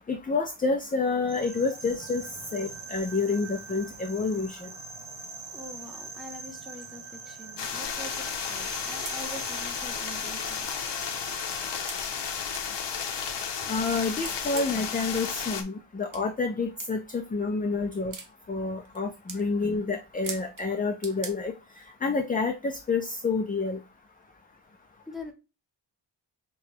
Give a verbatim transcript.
It was just uh, it was just a set uh, during the French Revolution. Oh wow, I love historical fiction. What was it called? I'm always looking for recommendations. Uh, it is called Nightingale Song. The author did such a phenomenal job for of bringing the uh, era to the life, and the characters were so real. The